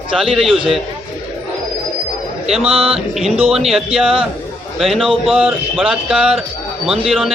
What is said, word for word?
ચાલી રહ્યું છે એમાં હિન્દુઓની હત્યા, બહેનો ઉપર બળાત્કાર, મંદિરોને